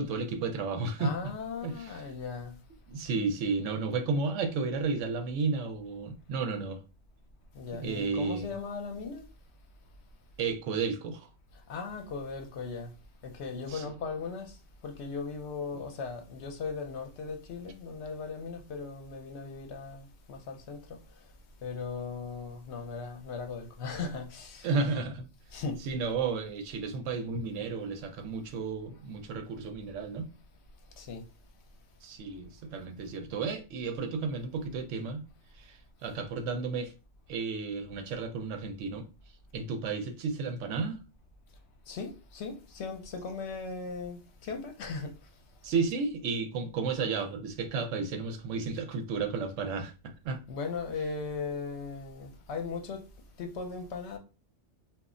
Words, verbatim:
todo el equipo de trabajo. Ah, ya. Sí, sí, no, no fue como, ay, que voy a ir a revisar la mina o... No, no, no. Ya. ¿Y cómo se Eh, llamaba la mina? Ecodelco. Ah, Codelco, ya. Es que yo Sí. conozco algunas porque yo vivo, o sea, yo soy del norte de Chile, donde hay varias minas, pero me vine a vivir a- más al centro. Pero no, no era, no era Codelco. Sí, no, eh, Chile es un país muy minero, le saca mucho, mucho recurso mineral, ¿no? Sí. Sí, es totalmente cierto. Eh, y de pronto cambiando un poquito de tema, acá acordándome eh, una charla con un argentino, ¿en tu país existe la empanada? Sí, sí, siem- se come siempre. Sí, sí, ¿y cómo, cómo es allá? Es que cada país tenemos como distinta cultura con la empanada. Bueno, eh, hay muchos tipos de empanadas.